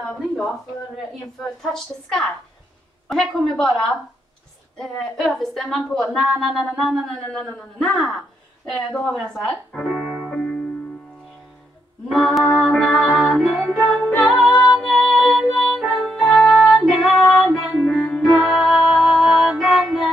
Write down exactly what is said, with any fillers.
övning då för, inför Touch the Sky. Och här kommer bara eh, överstämman på na na na na na na na na na na na. Eh, då har vi den så här. Na na na na na na na na na na na na.